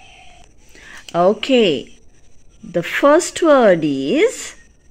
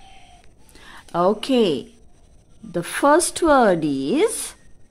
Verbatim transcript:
Okay, the first word is